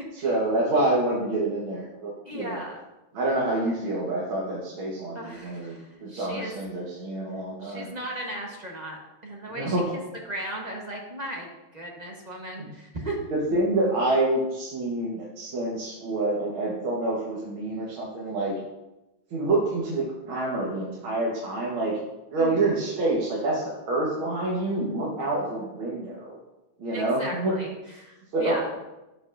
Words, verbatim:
So that's why I wanted to get it in there. But, you know, Yeah. I don't know how you feel, but I thought that space line was one of the, the She dumbest is things I've seen in a long she's time. not an astronaut, and the way she kissed No. the ground, I was like, "My goodness, woman." The thing that I've seen since was like I don't know if it was a meme or something, like if you looked into the camera the entire time, like girl, you're in Mhm. space, like that's the Earth behind you. Look out the window, you know? Exactly. So Yeah.